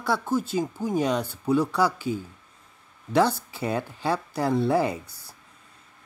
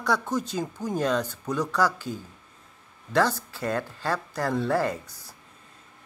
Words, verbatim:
Apakah kucing punya sepuluh kaki? Does cat have ten legs?